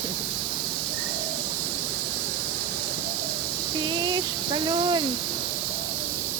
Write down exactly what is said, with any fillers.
Fish, balloon.